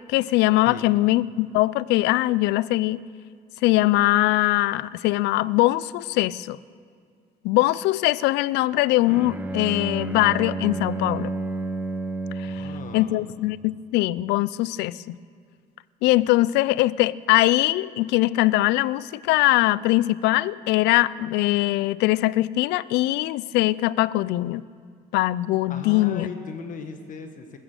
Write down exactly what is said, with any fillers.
que se llamaba, que a mí me encantó porque ay, yo la seguí, se llama, se llamaba Bon Suceso. Bon Suceso es el nombre de un eh, barrio en Sao Paulo. Ah, Entonces, sí, Bon Suceso. Y entonces, este, ahí quienes cantaban la música principal era eh, Teresa Cristina y Zeca Pagodinho. Pagodinho. ay, tú me lo dijiste ese, ese